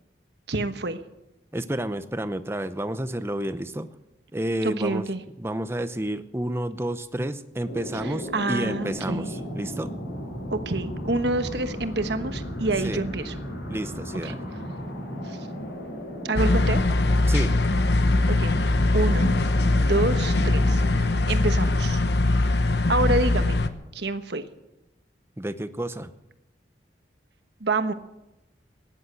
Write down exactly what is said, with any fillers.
¿Quién fue? Espérame, espérame otra vez. Vamos a hacerlo bien, ¿listo? Eh, Ok, ok. vamos, vamos a decir uno, dos, tres, empezamos y Ah, ok. empezamos. ¿Listo? Ok. Uno, dos, tres, empezamos y ahí yo Sí. empiezo. Listo, sí, Ok. dale. ¿Hago el conteo? Sí. Ok. Uno, dos, tres. Empezamos. Ahora dígame, ¿quién fue? ¿De qué cosa? Vamos.